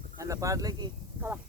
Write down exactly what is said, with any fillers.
त्यांना पाडलं की